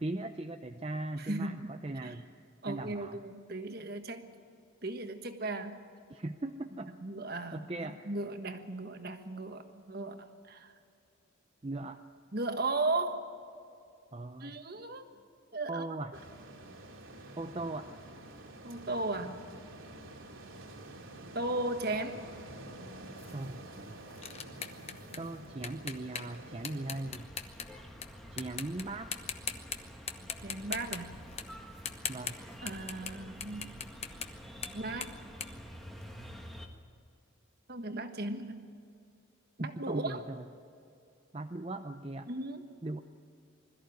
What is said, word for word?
tí nữa chị có thể tra trên mạng có từ này em Ok, đọc ok, bảo. tí chị sẽ check, tí chị sẽ check vào. Ngựa, Ok ạ. ngựa đạp ngựa đạp ngựa ngựa Ngựa. ngựa ô. Ờ. Ừ, ngựa Ô à. Ô tô ạ. ô tô à. Tô chém. Tô. Tô chén thì uh, chén gì đây? Chén bát. Chém bát à. Vâng. À, bát không phải bát chén. Bát đũa. Bát đũa, ok ạ. Ừ. Đũa.